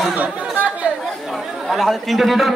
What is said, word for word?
على هذا